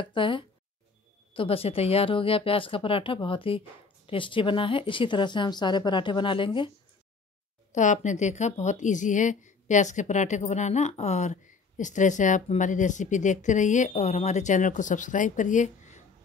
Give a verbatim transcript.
लगता है। तो बस ये तैयार हो गया प्याज का पराठा, बहुत ही टेस्टी बना है। इसी तरह से हम सारे पराठे बना लेंगे। तो आपने देखा बहुत इजी है प्याज के पराठे को बनाना, और इस तरह से आप हमारी रेसिपी देखते रहिए और हमारे चैनल को सब्सक्राइब करिए।